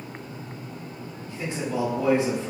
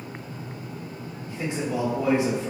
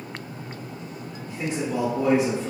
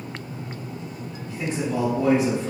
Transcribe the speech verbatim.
He thinks that while boys of